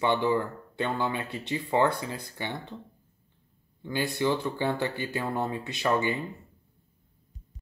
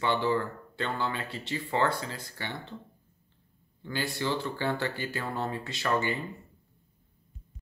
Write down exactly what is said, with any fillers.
amplificador tem o nome aqui T-Force nesse canto. Nesse outro canto aqui tem o nome Pichal Game.